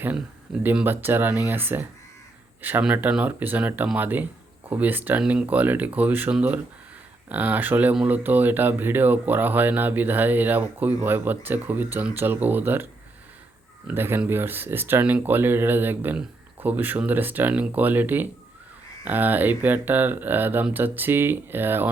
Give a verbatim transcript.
দেখেন ডিম বাচ্চা রানিং আছে, সামনেরটা নর পিছনেরটা মাদি, খুবই স্ট্যান্ডিং কোয়ালিটি, খুবই সুন্দর। আসলে মূলত এটা ভিডিও করা হয় না বিধায় এরা খুবই ভয় পাচ্ছে, খুবই চঞ্চল কবুতর। দেখেন ভিউয়ার্স স্ট্যান্ডিং কোয়ালিটিটা দেখবেন, খুবই সুন্দর স্ট্যান্ডিং কোয়ালিটি। এই পেয়ারটার দাম চাচ্ছি